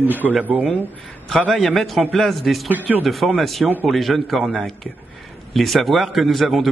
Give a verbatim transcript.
Nous collaborons, travaille à mettre en place des structures de formation pour les jeunes cornacs. Les savoirs que nous avons